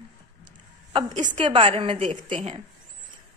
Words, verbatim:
अब इसके बारे में देखते हैं।